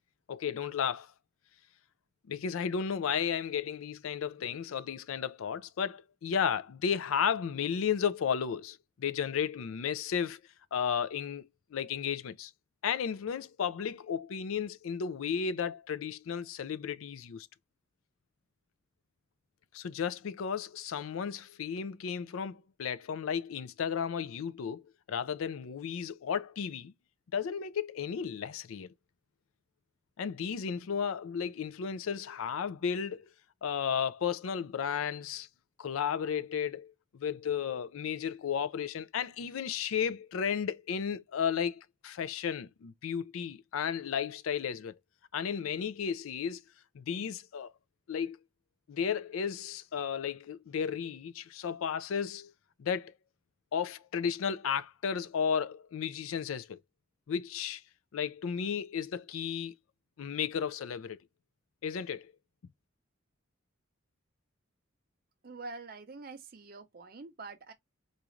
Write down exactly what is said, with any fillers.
Okay, don't laugh, because I don't know why I'm getting these kind of things or these kind of thoughts. But yeah, they have millions of followers, they generate massive uh in like engagements, and influence public opinions in the way that traditional celebrities used to. So just because someone's fame came from platform like Instagram or YouTube rather than movies or TV doesn't make it any less real. And these influ- like influencers have built uh, personal brands, collaborated with the major cooperation, and even shaped trend in uh, like fashion, beauty and lifestyle as well. And in many cases these uh, like there is uh, like their reach surpasses that of traditional actors or musicians as well, which like to me is the key maker of celebrity, isn't it? Well, I think I see your point, but